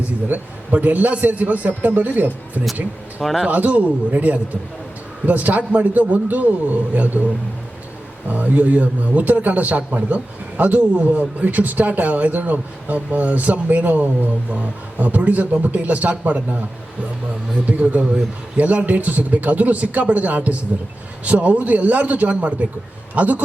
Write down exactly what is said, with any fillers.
ಇದ್ದಾರೆ. ಬಟ್ ಎಲ್ಲ ಸೇರಿಸಿ ಇವಾಗ ಸೆಪ್ಟೆಂಬರಲ್ಲಿ ವಿ ಆರ್ ಫಿನಿಶಿಂಗ್. ಸೊ ಅದು ರೆಡಿ ಆಗುತ್ತೆ. ಇವಾಗ ಸ್ಟಾರ್ಟ್ ಮಾಡಿದ್ದು ಒಂದು ಯಾವುದು ಉತ್ತರಾಖಂಡ ಸ್ಟಾರ್ಟ್ ಮಾಡಿದ್ದು, ಅದು ಇಟ್ ಶುಡ್ ಸ್ಟಾರ್ಟ್ ಇದನ್ನು ಸಮ್ ಏನೋ ಪ್ರೊಡ್ಯೂಸರ್ ಬಂದ್ಬಿಟ್ಟು ಇಲ್ಲ ಸ್ಟಾರ್ಟ್ ಮಾಡೋಣ, ಎಲ್ಲ ಡೇಟ್ಸು ಸಿಗಬೇಕು. ಅದನ್ನು ಸಿಕ್ಕಾಪಟ್ಟೆ ಜನ ಆರ್ಟಿಸ್ಟ್ ಇದ್ದಾರೆ. ಸೊ ಅವ್ರದ್ದು ಎಲ್ಲರದ್ದು ಜಾಯಿನ್ ಮಾಡಬೇಕು. ಅದಕ್ಕೂ